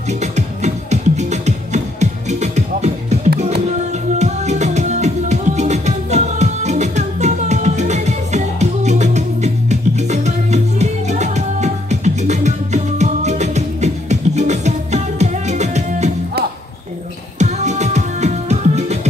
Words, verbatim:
(no speech)